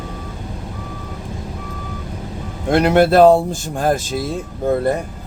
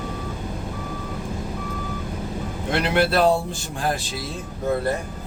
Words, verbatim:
Önüme de almışım her şeyi böyle.